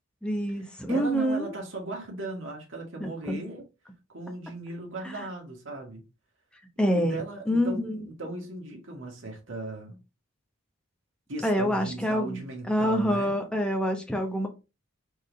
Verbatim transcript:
Isso. Ela não, ela Uhum. tá só guardando. Eu acho que ela quer morrer com o dinheiro guardado, sabe? O É. dela, então, Uhum. então isso indica uma certa É, eu questão acho de que é. saúde mental, né? Aham, é, eu acho que é alguma